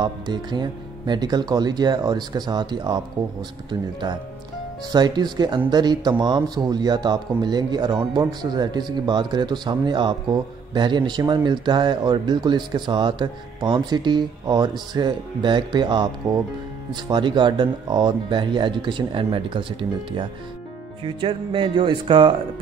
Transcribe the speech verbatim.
आप देख रहे हैं मेडिकल कॉलेज है और इसके साथ ही आपको हॉस्पिटल मिलता है। सोसाइटीज़ के अंदर ही तमाम सहूलियात आपको मिलेंगी। अराउंड बाउंड सोसाइटीज़ की बात करें तो सामने आपको बहरिया नशीमन मिलता है और बिल्कुल इसके साथ पाम सिटी और इसके बैक पे आपको सफारी गार्डन और बहरिया एजुकेशन एंड मेडिकल सिटी मिलती है। फ्यूचर में जो इसका